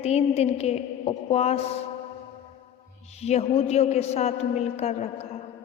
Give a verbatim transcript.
तीन दिन के उपवास यहूदियों के साथ मिलकर रखा।